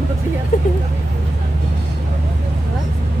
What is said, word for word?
What?